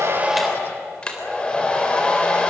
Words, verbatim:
(no speech)